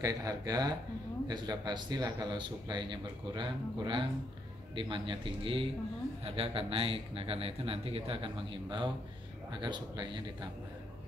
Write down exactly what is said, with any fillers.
Terkait harga, uh-huh. ya sudah pastilah kalau supply-nya berkurang, uh-huh. kurang, demand-nya tinggi, uh-huh. harga akan naik. Nah karena itu nanti kita akan menghimbau agar supply-nya ditambah.